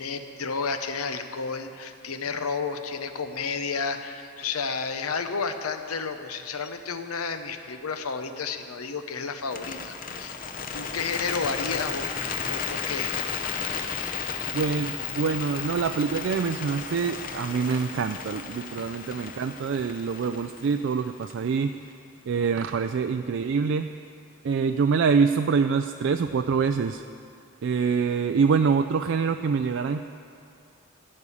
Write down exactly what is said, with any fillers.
tiene drogas, tiene alcohol, tiene robos, tiene comedia. O sea, es algo bastante loco. Sinceramente es una de mis películas favoritas, si no digo que es la favorita. ¿Qué género haría? ¿Qué? Pues bueno, no, la película que mencionaste a mí me encanta, literalmente me encanta, el Lobo de Wall Street, todo lo que pasa ahí, eh, me parece increíble. Eh, yo me la he visto por ahí unas tres o cuatro veces. Eh, y bueno, otro género que me llegara